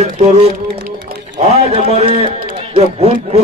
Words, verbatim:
आज हमारे जो भूतपूर्व